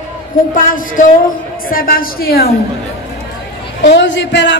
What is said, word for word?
com o pastor Sebastião. Hoje, pela